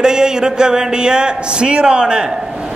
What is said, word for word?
இடையே இருக்க வேண்டிய சீரான